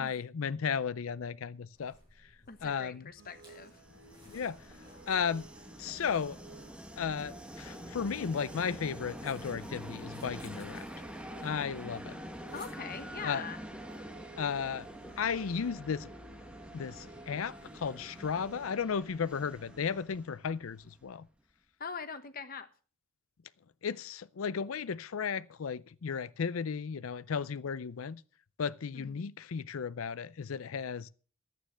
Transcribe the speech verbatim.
my mentality on that kind of stuff. That's a um, great perspective. Yeah. Um, so, uh, for me, like, my favorite outdoor activity is biking around. I love it. Okay, yeah. Uh, uh, I use this this app called Strava. I don't know if you've ever heard of it. They have a thing for hikers as well. Oh, I don't think I have. It's like a way to track like your activity, you know, it tells you where you went, but the unique feature about it is that it has